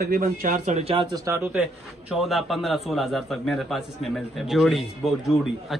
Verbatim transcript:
तकरीबन चार साढ़े चार से स्टार्ट होते हैं, चौदह पंद्रह सोलह हजार तक मेरे पास इसमें मिलते हैं जोड़ी, वो जोड़ी।